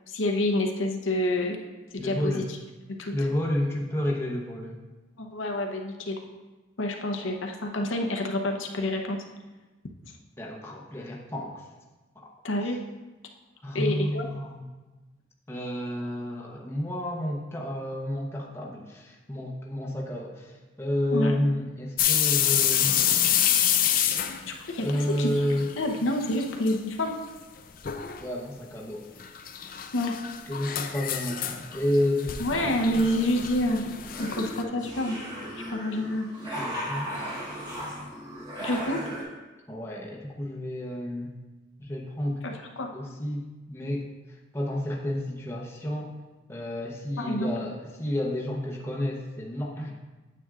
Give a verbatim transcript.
S'il y avait une espèce de de Le vol. diapositive de Le toutes. vol, tu peux régler le vol. Ouais, ouais, bah, nickel. Ouais, je pense je vais faire ça. Comme ça, il me airdrop un petit peu les réponses. Airdrop les réponses. Tu as vu? Et et toi? Heu, moi, mon ca heu, mon cartable, mon mon sac à dos. Ouais. Hem, est-ce que je Je crois qu'il y a personne qui dit heu cartable. Non, c'est juste pour les enfants. Ouais, mon sac à dos. Ouais. Que je suis pas un enfant et du coup Ouais, mais j'ai juste dit, heu, une constatation. Je parle en général. Du coup? Ouais, du coup, je vais, hem, je vais prendre Tu vas faire quoi? aussi, mais pas dans certaines situations, heu, Par s'il y exemple? a s'il y a des gens que je connais, c'est non.